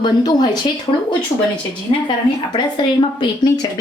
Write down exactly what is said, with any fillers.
બનતું હોય છે થોડું ઓછું બને છે, જેના કારણે આપણા શરીરમાં પેટની ચરબી